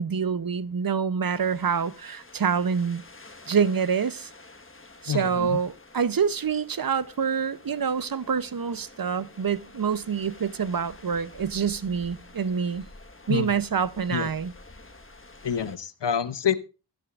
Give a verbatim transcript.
deal with no matter how challenging it is. Mhm. So I just reach out for, you know, some personal stuff, but mostly if it's about work, it's just me and me, me, Mm. myself, and Yeah. I. Yes. Um, same.